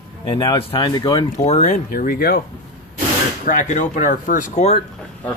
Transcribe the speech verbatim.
And now it's time to go ahead and pour her in. Here we go. We're cracking open our first quart. Our